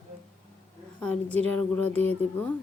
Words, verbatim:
আর জিরার গুঁড়ো দিয়ে দেব